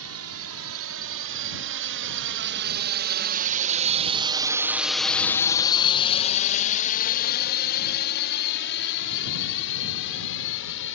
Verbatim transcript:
(no speech)